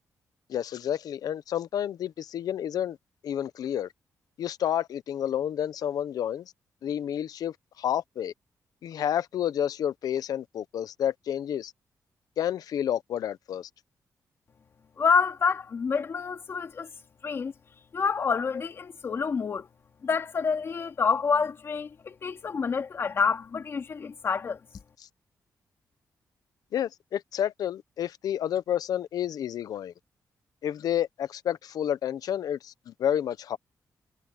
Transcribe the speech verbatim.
Yes, exactly. And sometimes the decision isn't even clear. You start eating alone, then someone joins, the meal shift halfway. You have to adjust your pace and focus. That changes can feel awkward at first. Well, that mid-meal switch is strange. You have already in solo mode. That suddenly talk while chewing. It takes a minute to adapt, but usually it settles. Yes, it's settled if the other person is easygoing. If they expect full attention, it's very much hard.